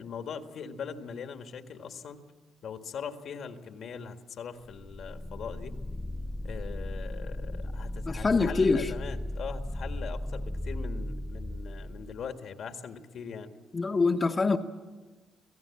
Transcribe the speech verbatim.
الموضوع في البلد مليانة مشاكل أصلا. لو اتصرف فيها الكمية اللي هتتصرف في الفضاء دي، آه، هتت- هتحل هتتحل كتير. الأزمات. اه هتتحل أكتر بكتير من من من دلوقتي، هيبقى أحسن بكتير يعني. لا وانت فعلا